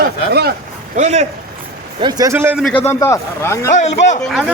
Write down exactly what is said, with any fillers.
స్టేషన్లో ఏంది మీకు అదంతా